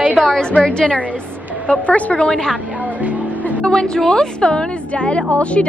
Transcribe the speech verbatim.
A bar is where dinner is, but first we're going to happy hour. But when Jules' phone is dead, all she